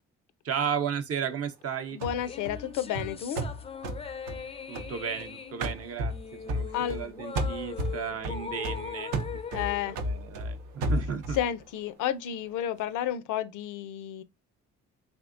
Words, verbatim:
Ciao, buonasera, come stai? Buonasera, tutto bene tu? Tutto bene, tutto bene, grazie. Sono uscito Al dal dentista indenne, quindi eh, tutto bene, dai. Senti, oggi volevo parlare un po' di